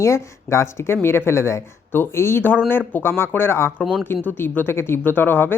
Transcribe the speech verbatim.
নিয়ে গাছটিকে মেরে ফেলে দেয়। তো এই ধরনের পোকামাকড়ের আক্রমণ কিন্তু তীব্র থেকে তীব্রতর হবে।